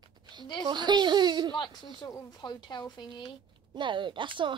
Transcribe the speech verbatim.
This looks like some sort of hotel thingy. No, that's not